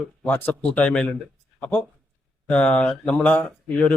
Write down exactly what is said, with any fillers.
WhatsApp കൂട്ടായ്മയിലുണ്ട്. അപ്പോൾ നമ്മളെ ഈ ഒരു